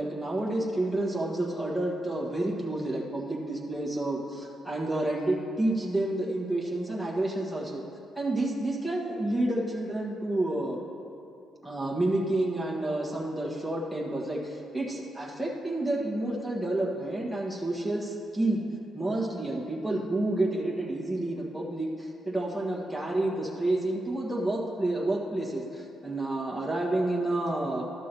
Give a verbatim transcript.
Like nowadays children observes adult uh, very closely, like public displays of anger, and they teach them the impatience and aggressions also. And this this can lead uh, children to uh, uh, mimicking and uh, some the short tempers, like it's affecting their emotional development and social skill. Most young people who get irritated easily in a public, that often uh, carry the stress into the workplace workplaces, and uh, arriving in a